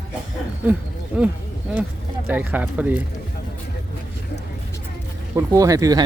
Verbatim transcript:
ใจขาดพอดีคุณครูให้ถือให้